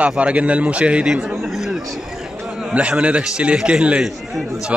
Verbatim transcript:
راه قلنا للمشاهدين بلا حمل هذاك الشيء اللي كاين لي.